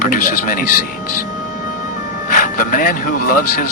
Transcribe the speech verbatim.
produces many seeds. The man who loves his